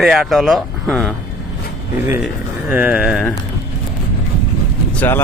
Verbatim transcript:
ఆటోలో ఇది చాలా